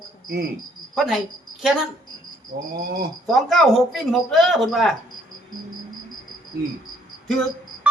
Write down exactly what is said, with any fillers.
อืมเพิ่นให้แค่นั้นโอ้สองเก้าหกวิ่งหกเด้อเพิ่นว่าอืมถือ